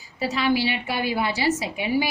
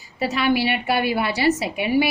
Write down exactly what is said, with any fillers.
तथा मिनट का विभाजन सेकंड में